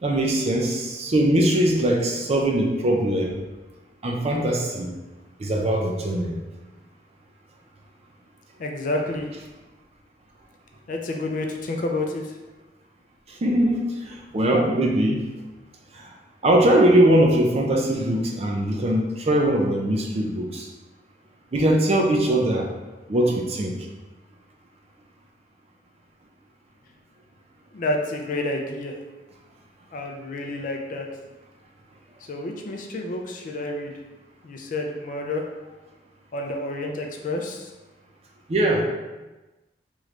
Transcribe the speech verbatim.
That makes sense. So mystery is like solving a problem, and fantasy is about the journey. Exactly. That's a good way to think about it. Well, maybe I'll try reading one of your fantasy books, and you can try one of the mystery books. We can tell each other what we think. That's a great idea. I really like that. So, which mystery books should I read? You said Murder on the Orient Express. Yeah,